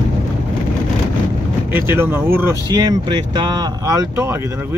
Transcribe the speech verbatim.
Este lomo de burro siempre está alto, hay que tener cuidado.